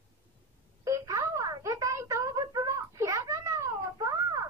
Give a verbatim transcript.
餌をあげたい動物のひらがなを押そう。